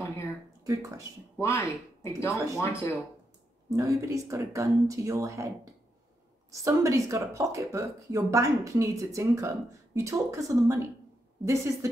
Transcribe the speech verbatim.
on here? Good question. Why? I Good don't question. want to. Nobody's got a gun to your head. Somebody's got a pocketbook. Your bank needs its income. You talk because of the money. This is the